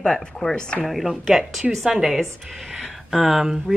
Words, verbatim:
but of course, you know, you don't get two Sundays. Um,